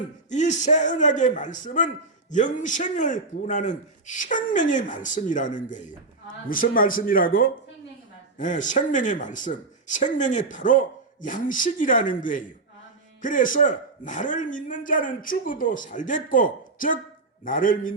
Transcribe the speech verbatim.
이 새 언약의 말씀은 영생을 구원하는 생명의 말씀이라는 거예요. 아, 무슨 말씀이라고? 생명의 말씀. 네, 생명의 말씀. 생명의 바로 양식이라는 거예요. 아, 네. 그래서 나를 믿는 자는 죽어도 살겠고, 즉 나를 믿는